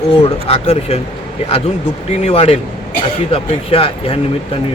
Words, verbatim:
ओढ आकर्षण हे अजून दुपटीने वाढेल अशीच अपेक्षा या निमित्ताने